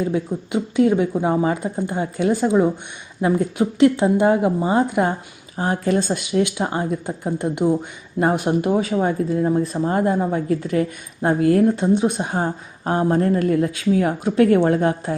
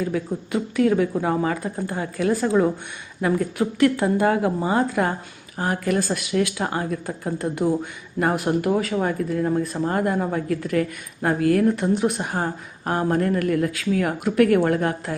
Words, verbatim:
ಇರಬೇಕು, ತೃಪ್ತಿ ಇರಬೇಕು. ನಾವು ಮಾಡ್ತಕ್ಕಂತಹ ಕೆಲಸಗಳು ನಮಗೆ ತೃಪ್ತಿ ತಂದಾಗ ಮಾತ್ರ ಆ ಕೆಲಸ ಶ್ರೇಷ್ಠ ಆಗಿರ್ತಕ್ಕಂಥದ್ದು. ನಾವು ಸಂತೋಷವಾಗಿದ್ದರೆ, ನಮಗೆ ಸಮಾಧಾನವಾಗಿದ್ದರೆ, ನಾವು ಏನು ತಂದರೂ ಸಹ ಆ ಮನೆಯಲ್ಲಿ ಲಕ್ಷ್ಮಿಯ ಕೃಪೆಗೆ ಒಳಗಾಗ್ತಾ